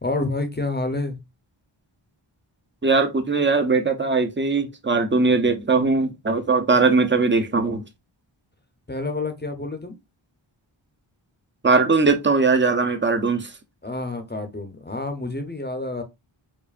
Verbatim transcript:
और भाई क्या हाल है? यार कुछ नहीं यार, बैठा था ऐसे ही कार्टून ये देखता हूँ। और तो और तारक मेहता भी देखता हूँ। पहला वाला क्या बोले तुम? कार्टून देखता हूँ यार, ज्यादा मैं कार्टून्स। हाँ हाँ, कार्टून। हाँ, मुझे भी याद आ रहा